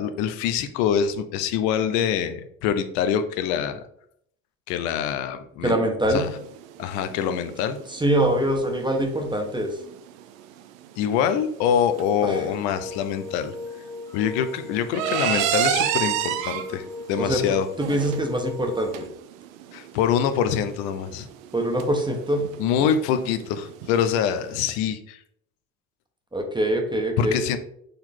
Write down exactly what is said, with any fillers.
El físico es, es igual de prioritario que la, que la, ¿Era men- o mental? sea, ajá, que lo mental. Sí, obvio, son igual de importantes. Igual o, o, o más la mental. Yo creo que, yo creo que la mental es súper importante, O sea, ¿tú, demasiado. tú piensas que es más importante? Por uno por ciento nomás. ¿Por uno por ciento? Muy poquito, pero o sea, sí, Ok, ok, ok. porque si,